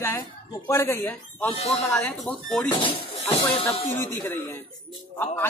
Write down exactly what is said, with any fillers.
है वो पड़ गई है और हम कोट लगा रहे हैं तो बहुत थोड़ी सी हमको ये दबती हुई दिख रही है। अब